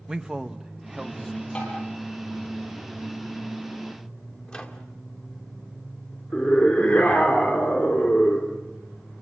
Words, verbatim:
Wingfold held his